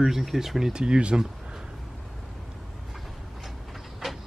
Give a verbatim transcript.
in case we need to use them.